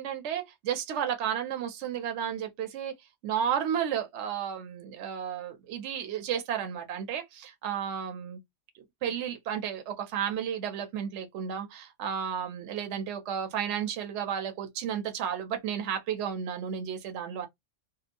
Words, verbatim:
ఏంటంటే జస్ట్ వాళ్ళకి ఆనందం వస్తుంది గదా! అని జెప్పేసి నార్మల్ ఆహ్, ఆహ్, ఇది చేస్తారనమాట. అంటే ఆహ్, పెళ్లి అంటే ఒక ఫ్యామిలీ డెవలప్‌మెంట్ లేకుండా ఆహ్, లేదంటే ఒక ఫైనాన్షియల్‌గా వాళ్ళకొచ్చినంత చాలు. బట్ నేను హ్యాపీగా ఉన్నాను నేను జేసే దానిలో